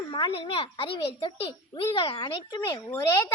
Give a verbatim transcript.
மாநிலமே அறிவியல் தொட்டு உயிர்கள் அனைத்துமே ஒரே